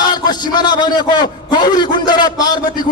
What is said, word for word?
को सिमाना भनेको गौरी कुण्ड र पार्वती